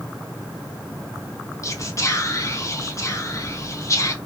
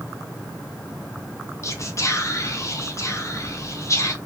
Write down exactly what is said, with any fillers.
It's time, time, time.